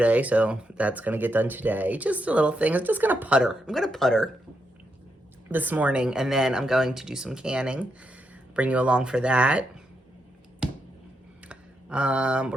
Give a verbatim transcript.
today, so that's gonna get done today. Just a little thing. I'm just gonna putter. I'm gonna putter this morning, and then I'm going to do some canning. Bring you along for that. Um,